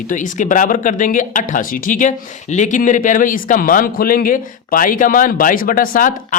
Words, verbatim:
तो इसके बराबर कर देंगे अट्ठासी, ठीक है। लेकिन मेरे प्यारे भाई इसका मान खोलेंगे, पाई का मान बाईस बटा सात,